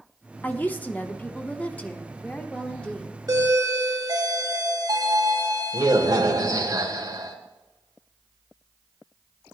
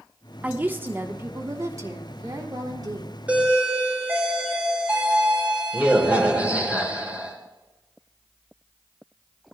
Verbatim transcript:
I used to know the people who lived here very well indeed. You